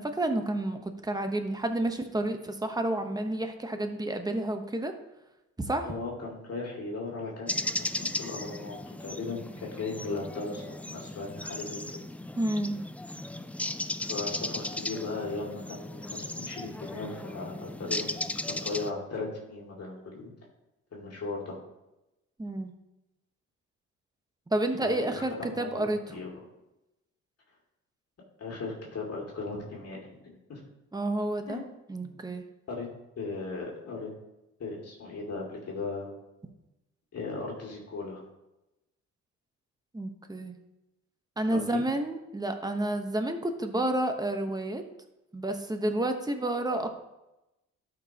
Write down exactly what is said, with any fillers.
فاكرة إنه كان كنت كان عاجبني حد ماشي في طريق في الصحراء وعمال يحكي حاجات بيقابلها وكده، صح؟ هو كان رايح يدور على كنز. آه تقريبا كان جاي من الأندلس أو من أسبانيا حاجة زي كده. امم فسفر كبير بقى، يلا كان مشي تقريبا تقريبا كان ضايع تلات سنين مثلا في ال- في المشوار ده. امم طب انت ايه اخر ودخل على كتاب مغامرات قريته؟ كتير بقى. آخر كتاب قريت قناة الكيميائي. اه هو ده. اوكي. قريت آه، قريت آه، اسمه ايه ده قبل كده، آه، أرض زيكولا. اوكي. انا قريتيه؟ زمان لا انا زمان كنت بقرا روايات، بس دلوقتي بقرا